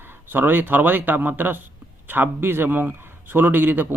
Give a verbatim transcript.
সর্বাধিক সর্বাধিক তাপমাত্রা ছাব্বিশ এবং ষোলো ডিগ্রিতে